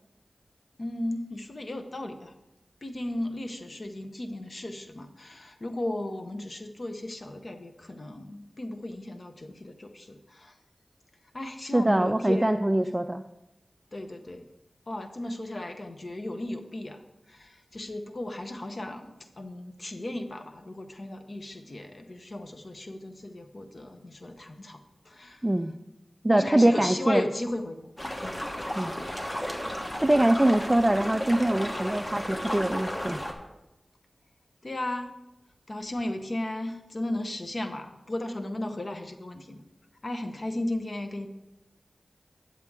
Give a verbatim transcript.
嗯，你说的也有道理的，毕竟历史是已经既定的事实嘛。如果我们只是做一些小的改变，可能并不会影响到整体的走势。哎，希望我们是的，我很赞有一天，同你说的。对对对，哇，这么说下来，感觉有利有弊啊。就是不过我还是好想，嗯，体验一把吧。如果穿越到异世界，比如像我所说的修真世界，或者你说的唐朝，嗯，是的，但是还是特别感有希望有谢，机会回国。嗯，特别感谢你说的。然后今天我们谈这个话题特别有意思。对呀，然后希望有一天真的能实现吧。不过到时候能不能回来还是个问题呢。哎，很开心今天跟